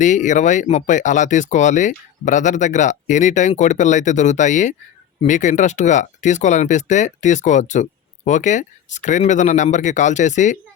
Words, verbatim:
పది ఇరవై ముప్పై అలా తీసుకోవాలి. బ్రదర్ దగ్గర ఎనీ టైం కోడిపిల్లలు అయితే దొరుకుతాయి. మీకు ఇంట్రెస్ట్గా తీసుకోవాలనిపిస్తే తీసుకోవచ్చు. ఓకే, స్క్రీన్ మీద ఉన్న నెంబర్కి కాల్ చేసి